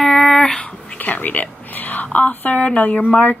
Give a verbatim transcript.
I can't read it. Author, know your market.